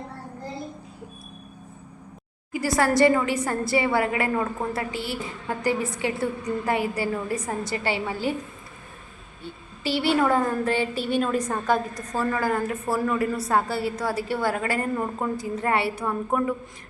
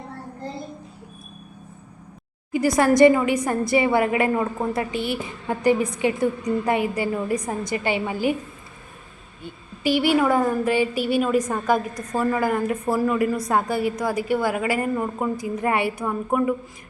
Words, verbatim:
ಇದು ಸಂಜೆ ನೋಡಿ, ಸಂಜೆ ಹೊರಗಡೆ ನೋಡ್ಕೊತ ಟೀ ಮತ್ತು ಬಿಸ್ಕೆಟ್ ತಿಂತಾ ಇದ್ದೆ ನೋಡಿ. ಸಂಜೆ ಟೈಮಲ್ಲಿ ಟಿ ವಿ ನೋಡೋಣ ಅಂದರೆ ಟಿ ವಿ ನೋಡಿ ಸಾಕಾಗಿತ್ತು, ಫೋನ್ ನೋಡೋಣ ಅಂದರೆ ಫೋನ್ ನೋಡಿನೂ ಸಾಕಾಗಿತ್ತು. ಅದಕ್ಕೆ ಹೊರಗಡೆನೇ ನೋಡ್ಕೊಂಡು ತಿಂದರೆ ಆಯಿತು ಅಂದ್ಕೊಂಡು